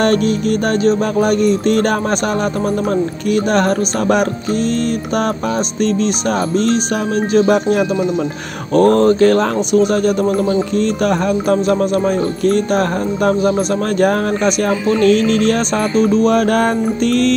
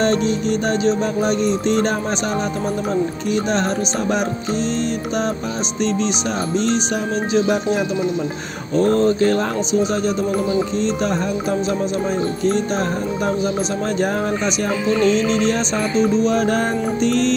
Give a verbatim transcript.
Lagi kita jebak lagi, tidak masalah teman-teman, kita harus sabar, kita pasti bisa bisa menjebaknya teman-teman. Oke, langsung saja teman-teman, kita hantam sama-sama yuk, kita hantam sama-sama, jangan kasih ampun. Ini dia satu dua dan tiga.